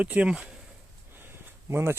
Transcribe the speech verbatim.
Потім ми